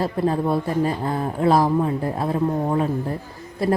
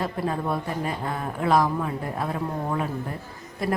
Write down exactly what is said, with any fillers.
പിന്നെ അതുപോലെ തന്നെ ഇളാമ്മ ഉണ്ട്, അവരുടെ മോളുണ്ട്. പിന്നെ